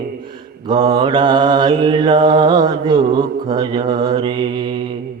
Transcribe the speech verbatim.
ગળાયેલા દુઃખ જરે.